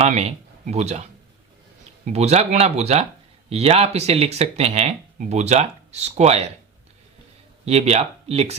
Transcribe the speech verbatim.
में भुजा, भुजा गुणा भुजा, या आप इसे लिख सकते हैं भुजा स्क्वायर, ये भी आप लिख सकते हैं।